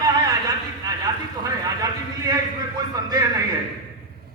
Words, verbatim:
आजादी आजादी तो है, आजादी मिली है, इसमें कोई संदेह नहीं है।